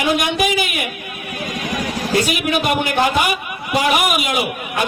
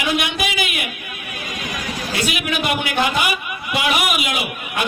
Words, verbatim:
जानते ही नहीं है, इसलिए विनोद बाबू ने कहा था पढ़ो और लड़ो।